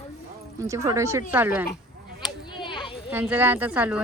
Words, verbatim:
यांचे फोटोशूट चालू आहे. यांचं काय आता चालू आहे